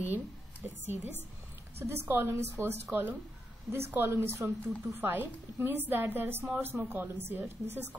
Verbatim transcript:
Again, let's see this. So this column is first column. This column is from two to five. It means that there are small small columns here. This is